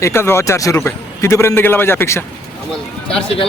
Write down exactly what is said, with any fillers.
एकाच भावात चारशे रुपये. कितीपर्यंत गेला पाहिजे अपेक्षा? चारशे